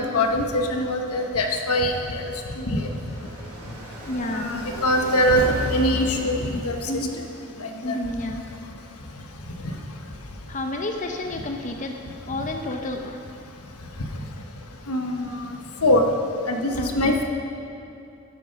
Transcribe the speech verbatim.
recording session was there. That's why it was too late. Yeah. Uh, because there was any issue with the system like that. Mm, yeah. How many sessions you completed all in total? Uh, four. And this is my